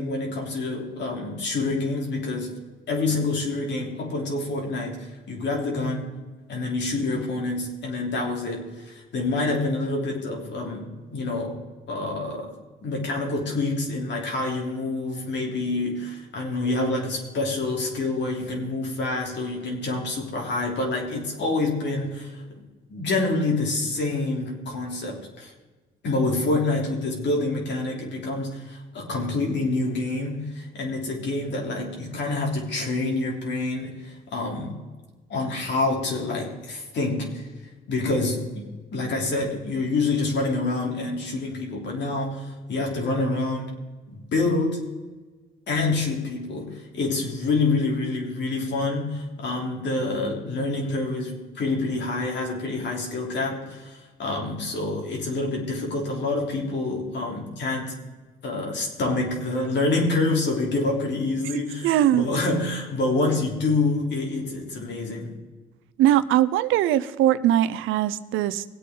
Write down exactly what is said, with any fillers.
when it comes to um, shooter games, because every single shooter game up until Fortnite, you grab the gun and then you shoot your opponents, and then that was it. There might have been a little bit of um, you know uh, mechanical tweaks in like how you move. Maybe I don't know, you have like a special skill where you can move fast or you can jump super high, but like it's always been generally the same concept. But with Fortnite, with this building mechanic, it becomes a completely new game, and it's a game that like you kind of have to train your brain um, on how to like think, because like I said, you're usually just running around and shooting people, but now you have to run around, build, and shoot people. It's really, really, really, really fun. Um, the learning curve is pretty, pretty high. It has a pretty high skill cap. Um, so it's a little bit difficult. A lot of people um, can't uh, stomach the learning curve, so they give up pretty easily. Yeah. But, but once you do, it, it's, it's amazing. Now, I wonder if Fortnite has this